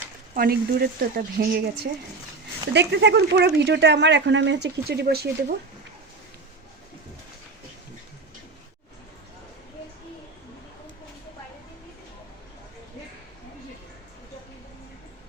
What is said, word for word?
অনেক দূরের তো, তা ভেঙে গেছে। তো দেখতে থাকুন পুরো ভিডিওটা আমার। এখন আমি হচ্ছে খিচুড়ি বসিয়ে দেবো।